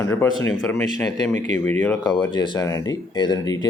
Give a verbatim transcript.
Hundred percent information అయితే మీకు ఈ వీడియోలో కవర్ చేశానండి. ఏదైనా డీటెయిల్స్